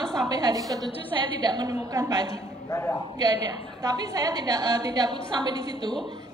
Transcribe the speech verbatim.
Sampai hari ketujuh saya tidak menemukan Pak Haji. Nggak ada. Nggak ada. Tapi saya tidak uh, tidak putus sampai di situ.